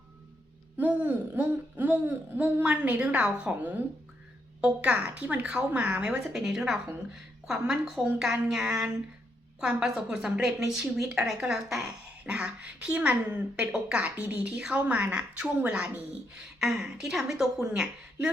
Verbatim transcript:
มุ่งมุ่งมุ่งมุ่งมั่นในเรื่องราวของโอกาสที่มันเข้ามาไม่ว่าจะเป็นในเรื่องราวของความมั่นคงการงานความประสบผลสำเร็จในชีวิตอะไรก็แล้วแต่นะคะที่มันเป็นโอกาสดีๆที่เข้ามาณช่วงเวลานี้อ่าที่ทำให้ตัวคุณเนี่ยเลือก